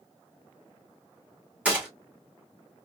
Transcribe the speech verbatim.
(no speech)